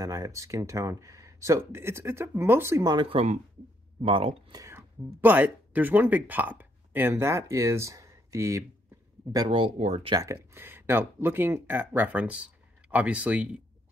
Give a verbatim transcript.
and I had skin tone. So it's, it's a mostly monochrome model, but there's one big pop, and that is the bedroll or jacket. Now, looking at reference, obviously